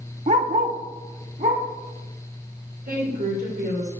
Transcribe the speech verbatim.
Hey, Groot feels